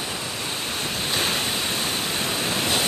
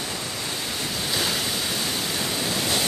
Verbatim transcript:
(no speech)